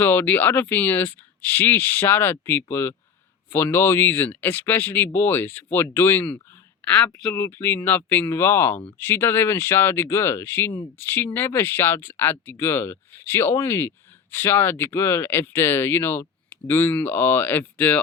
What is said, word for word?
So the other thing is, she shot at people for no reason, especially boys, for doing absolutely nothing wrong. She doesn't even shout at the girl. She she never shouts at the girl. She only shot at the girl if the you know doing uh if the